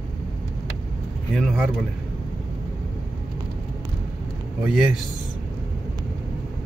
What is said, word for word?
Miren los árboles. Hoy es